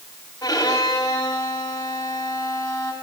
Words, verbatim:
(no speech)